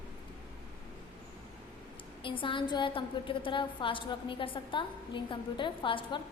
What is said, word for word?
इंसान जो है कंप्यूटर की तरह फास्ट वर्क नहीं कर सकता, लेकिन कंप्यूटर फास्ट वर्क